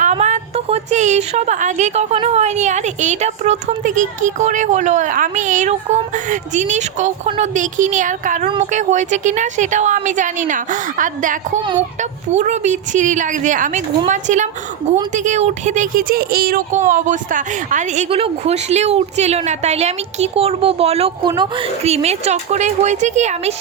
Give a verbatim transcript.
আমার তো হচ্ছে এইসব আগে কখনো হয়নি, আর এটা প্রথম থেকে কি করে হলো? আমি এরকম জিনিস কখনো দেখিনি, আর কারোর মুখে হয়েছে কি না সেটাও আমি জানি না। আর দেখো মুখটা পুরো বিচ্ছিরি লাগছে। আমি ঘুমাচ্ছিলাম, ঘুম থেকে উঠে দেখি যে এইরকম অবস্থা, আর এগুলো ঘষলেও উঠছিল না। তাইলে আমি কি করব বলো? কোনো ক্রিমের চক্করে হয়েছে কি? আমি